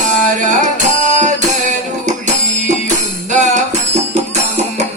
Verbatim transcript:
ആരാധ